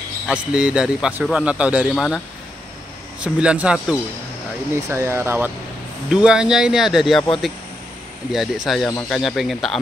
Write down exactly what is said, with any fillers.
asli dari Pasuruan atau dari mana? sembilan satu. Nah, ini saya rawat. Duanya ini ada di apotik di adik saya, makanya pengen tak ambil.